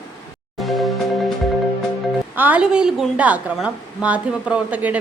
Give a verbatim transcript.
ആലുവയിൽ ഗുണ്ടാക്രമണം. മാധ്യമപ്രവർത്തകയുടെ